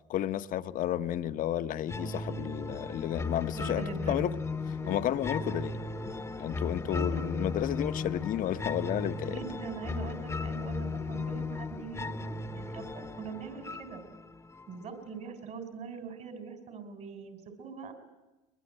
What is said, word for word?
كل الناس خايفه تقرب مني، اللي هو اللي هيجي صاحب ال- اللي جاي مع، بس مش انتوا كنتوا بتعملوا كده. هما كانوا بيعملوا كده ليه؟ انتوا انتوا المدرسه دي متشردين ولا ولا انا اللي بيتهيألي؟ جدا، عايزه اقول لك عايزه اقول لك لما كان لازم حد يجي يتدخل كنا بنعمل كده بالظبط. اللي بيحصل هو السيناريو الوحيد اللي بيحصل لما بيمسكوه بقى